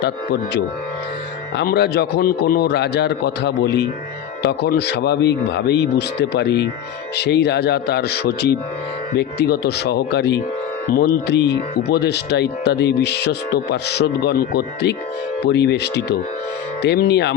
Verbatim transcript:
তাৎপর্য: আমরা যখন কোনো রাজার কথা বলি তখন স্বাভাবিকভাবেই বুঝতে পারি সেই রাজা তার সচিব, ব্যক্তিগত সহকারী, মন্ত্রী, উপদেষ্টা ইত্যাদি বিশ্বস্ত পার্ষদগণ কর্তৃক পরিবেষ্টিত। তেমনি